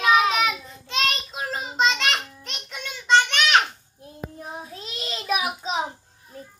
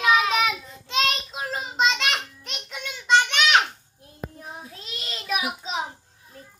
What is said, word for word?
Tikulum padas, tikulum padas. Inyohi dot com.